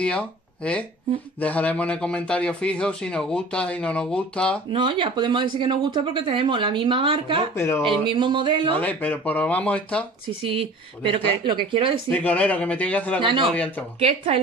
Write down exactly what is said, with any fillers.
¿Eh? Mm. Dejaremos en el comentario fijo si nos gusta y no nos gusta. No, ya podemos decir que nos gusta porque tenemos la misma marca, bueno, pero, el mismo modelo. Vale, pero probamos esta. Sí, sí, pues pero que, lo que quiero decir... Riconero, que me tiene que hacer la no, contraria no, en todo. Que esta es